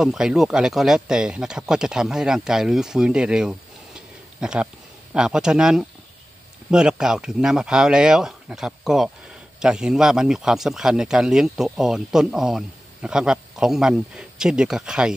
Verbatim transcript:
ต้มไข่ลวกอะไรก็แล้วแต่นะครับก็จะทำให้ร่างกายรื้อฟื้นได้เร็วนะครับเพราะฉะนั้นเมื่อเรากล่าวถึงน้ำมะพร้าวแล้วนะครับก็จะเห็นว่ามันมีความสำคัญในการเลี้ยงตัวอ่อนต้นอ่อนนะครับของมันเช่นเดียวกับไข่